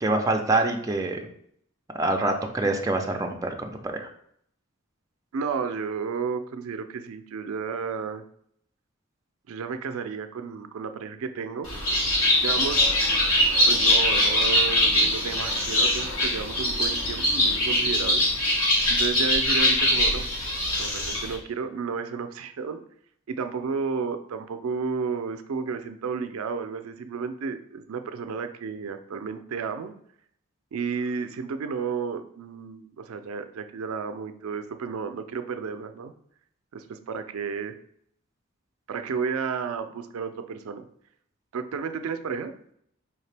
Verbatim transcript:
que va a faltar y que al rato crees que vas a romper con tu pareja? No, yo considero que sí, yo ya, yo ya me casaría con, con la pareja que tengo. Llevamos, pues no, no, no digo demasiado tiempo, pues llevamos un buen tiempo, muy considerable. Entonces ya decir ahorita como no, no, realmente no quiero, no es una opción. Y tampoco, tampoco es como que me sienta obligado o algo así, simplemente es una persona a la que actualmente amo. Y siento que no, mm, o sea, ya, ya que ya la amo y todo esto, pues no, no quiero perderla, ¿no? Entonces, pues, ¿para qué, para qué voy a buscar a otra persona? ¿Tú actualmente tienes pareja?